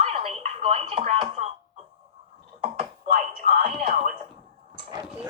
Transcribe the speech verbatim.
Finally, I'm going to grab some white. I know it's...